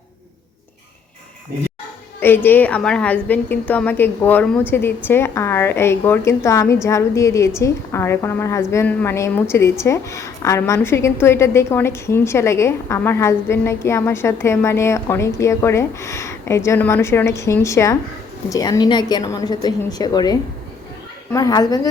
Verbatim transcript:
এই যে আমার হাজবেন্ড কিন্তু আমাকে ঘর মুছে দিচ্ছে, আর এই ঘর কিন্তু আমি ঝাড়ু দিয়ে দিয়েছি, আর এখন আমার হাজবেন্ড মানে মুছে দিচ্ছে। আর মানুষের কিন্তু এটা দেখে অনেক হিংসা লাগে, আমার হাজবেন্ড নাকি আমার সাথে মানে অনেক ইয়ে করে, এই জন্য মানুষের অনেক হিংসা, যে আমি না কেন মানুষের তো হিংসা করে। আমার হাজবেন্ড